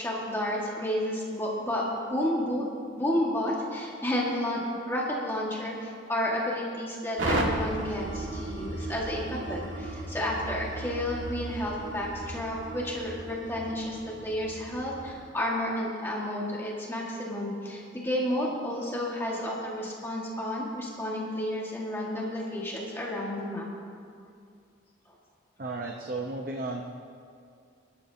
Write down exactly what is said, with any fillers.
shock darts, raises bo- bo- boom boot, boom bot, and laun- rocket launcher are abilities that everyone gets to use as a weapon. So after a kill, green health packs drop, which re- replenishes the player's health, armor, and ammo to its maximum. The game mode also has auto response on, respawning players in random locations around the map. All right, so moving on.